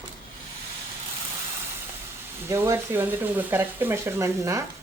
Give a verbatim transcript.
ஜவ்வரிசி வந்துட்டு உங்களுக்கு கரெக்ட் மெஷர்மெண்ட்னா